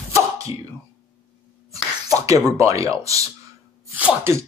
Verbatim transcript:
Fuck you. Fuck everybody else. Fuck this